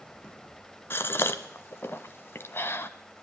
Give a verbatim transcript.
(no speech)